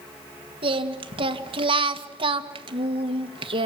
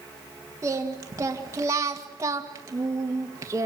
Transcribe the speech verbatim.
Sinterklaas kapoentje.